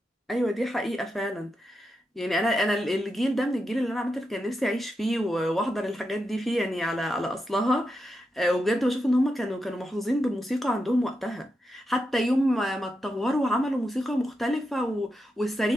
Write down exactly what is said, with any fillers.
ايوه دي حقيقة فعلا. يعني انا انا الجيل ده من الجيل اللي انا عامه كان نفسي اعيش فيه و- واحضر الحاجات دي فيه، يعني على على اصلها. آه، وبجد بشوف ان هم كانوا كانوا محظوظين بالموسيقى عندهم وقتها. حتى يوم ما ما اتطوروا وعملوا موسيقى مختلفة و- والسريع